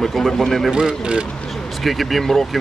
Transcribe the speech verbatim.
Коли б вони не ви, скільки б їм років